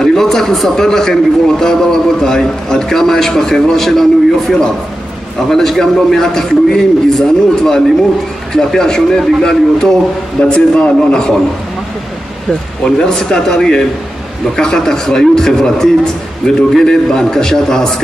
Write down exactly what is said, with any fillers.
אני לא צריך לספר לכם, גבירותיי ורבותיי, עד כמה יש בחברה שלנו יופי רב. אבל יש גם לא מעט תחלואים, גזענות ואלימות כלפי השונה בגלל היותו בצבע הלא נכון. אוניברסיטת אריאל לוקחת אחריות חברתית ודוגלת בהנגשת ההשכלה.